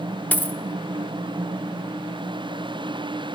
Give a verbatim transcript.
(no speech)